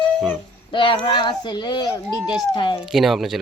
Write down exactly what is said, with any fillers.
তো এখন আমার ছেলে বিদেশ থাকে। কি নাম আপনার ছেলে?